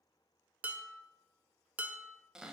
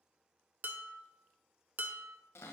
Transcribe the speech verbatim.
(no speech)